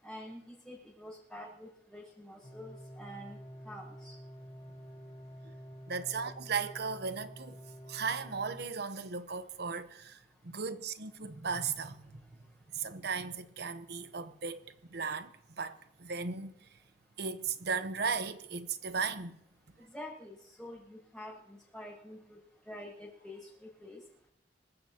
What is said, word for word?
and he said it was packed with fresh mussels and clams. That sounds like a winner too. I am always on the lookout for good seafood pasta. Sometimes it can be a bit bland, but when it's done right, it's divine. Exactly, so you have inspired me to try that pastry place.